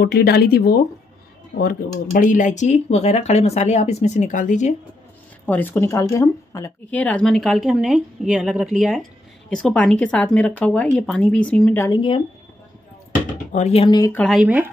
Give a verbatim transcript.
पोटली डाली थी वो, और बड़ी इलायची वगैरह खड़े मसाले आप इसमें से निकाल दीजिए और इसको निकाल के हम अलग। देखिए राजमा निकाल के हमने ये अलग रख लिया है, इसको पानी के साथ में रखा हुआ है, ये पानी भी इसमें डालेंगे हम। और ये हमने एक कढ़ाई में